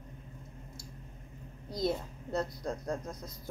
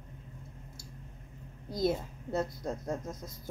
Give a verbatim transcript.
Yeah, that's that's that's, that's a story.